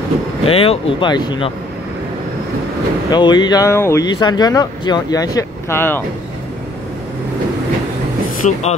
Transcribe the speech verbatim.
哎呦，五百星了。有五一加五一三圈的，这种颜色看哦，数二。